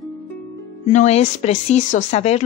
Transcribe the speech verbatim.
No es preciso saber